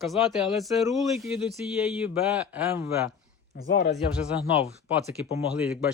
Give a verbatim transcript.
сказати, але це рулик від цієї Б М В. Зараз я вже загнав, пацики помогли, як бачите.